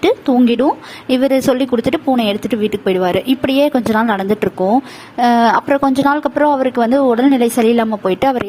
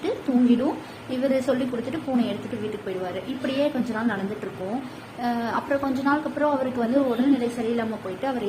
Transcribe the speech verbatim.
தூங்கிடும். இவர் சொல்லி கொடுத்துட்டு பூனை எடுத்துகிட்டு வீட்டுக்கு போயிடுவார். இப்படியே கொஞ்ச நாள் நடந்துகிட்ருக்கோம். அப்புறம் கொஞ்ச நாளுக்கு அப்புறம் அவருக்கு வந்து உடல்நிலை சரியில்லாமல் போயிட்டு அவர்